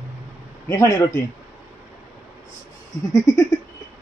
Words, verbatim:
नहीं खानी रोटी